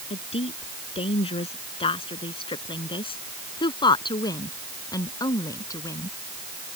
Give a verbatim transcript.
A deep, dangerous, dastardly stripling this, who fought to win, and only to win.